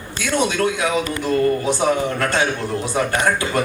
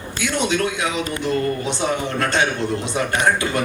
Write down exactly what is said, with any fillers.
ಏನೋ ಒಂದು ಏನೋ ಯಾವ್ದು ಒಂದು ಹೊಸ ನಟ ಇರ್ಬೋದು, ಹೊಸ ಡೈರೆಕ್ಟರ್